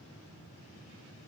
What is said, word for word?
(no speech)